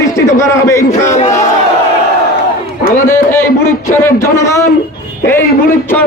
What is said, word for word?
প্রতিষ্ঠিত করা হবে ইনশাআল্লাহ। আমাদের এই বুড়িচরের জনগণ, এই বুড়িচর